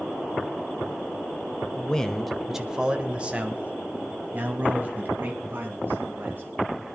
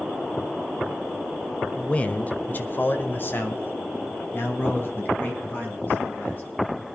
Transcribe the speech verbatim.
The wind, which had fallen in the south, now rose with great violence in the west.